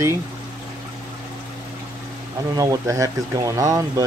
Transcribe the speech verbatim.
I don't know what the heck is going on, but